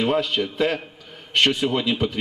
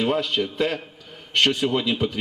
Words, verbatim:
Важче те, що сьогодні потрібно.